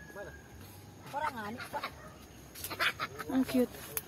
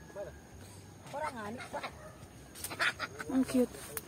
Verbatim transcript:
Ang cute.